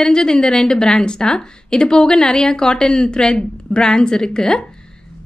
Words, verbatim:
தெரிஞ்சது இந்த ரெண்டு பிராண்ட்ஸ் தான். இது போக நிறைய காட்டன் த்ரெட் பிராண்ட்ஸ் இருக்கு.